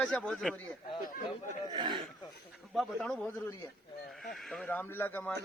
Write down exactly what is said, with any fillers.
नशा बहुत जरूरी है, बताना बहुत जरूरी है। तो रामलीला का मान